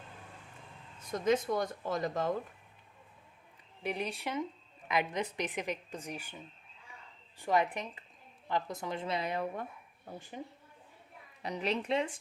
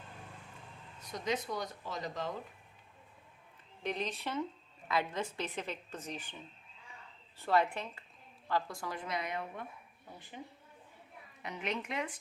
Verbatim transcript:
So this was all about deletion at the specific position. So I think आपको समझ में आया होगा function and linked list.